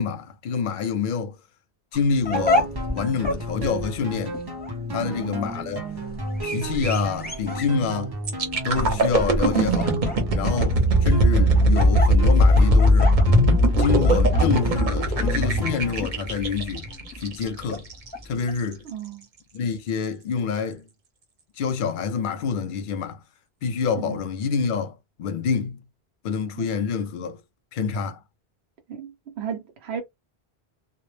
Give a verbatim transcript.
马，这个马有没有经历过完整的调教和训练，它的这个马的脾气啊、秉性啊，都是需要了解好。然后甚至有很多马匹都是经过正规的长期的训练之后，它才允许去接客，特别是那些用来教小孩子马术的这些马，必须要保证一定要稳定，不能出现任何偏差。还还